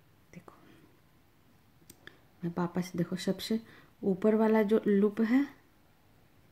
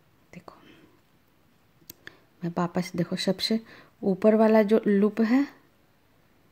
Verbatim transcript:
देखो मैं वापस देखो सबसे ऊपर वाला जो लूप है